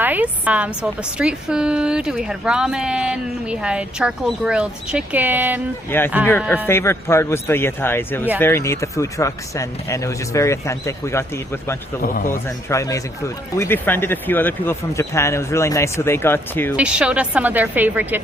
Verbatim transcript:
Um, so all the street food, we had ramen, we had charcoal grilled chicken. Yeah, I think uh, our, our favorite part was the yatais. It was yeah. very neat, the food trucks, and, and it was just very authentic. We got to eat with a bunch of the locals uh-huh. and try amazing food. We befriended a few other people from Japan. It was really nice, so they got to... They showed us some of their favorite yatais.